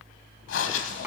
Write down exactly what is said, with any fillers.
(no speech)